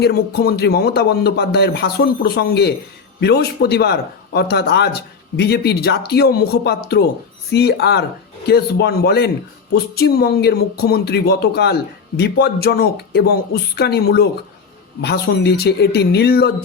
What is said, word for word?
এর মুখ্যমন্ত্রী মমতা বন্দ্যোপাধ্যায়ের ভাষণ প্রসঙ্গে বৃহস্পতিবার অর্থাৎ আজ বিজেপির জাতীয় মুখপাত্র সি আর কেশবন বলেন, পশ্চিমবঙ্গের মুখ্যমন্ত্রী গতকাল বিপজ্জনক এবং উস্কানিমূলক ভাষণ দিয়েছে, এটি নির্লজ্জ